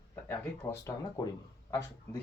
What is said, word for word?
তা একই ক্রসটা আমরা করিনি। আসো